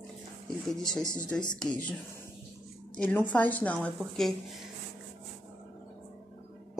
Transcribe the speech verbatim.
Ele vai deixar esses dois queijos. Ele não faz não, é porque